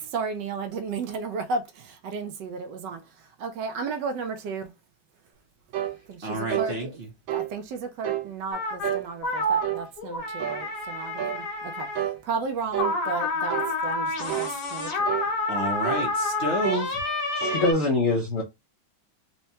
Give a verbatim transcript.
Sorry, Neil, I didn't mean to interrupt. I didn't see that it was on. Okay, I'm going to go with number two. All right, clerk. Thank you. I think she's a clerk, not the stenographer. That, that's number two, right? Stenographer. Okay, probably wrong, but that's the I'm just going to guess number two. All right, Stove. She doesn't use the...